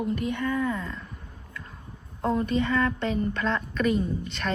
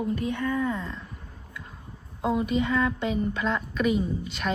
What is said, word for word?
องค์ที่ห้าองค์ที่ห้าเป็นพระกริ่งชัย